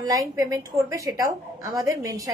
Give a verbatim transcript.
online payment করবে সেটাও আমাদের মেনশন